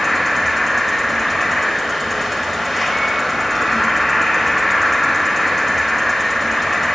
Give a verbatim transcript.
(no speech)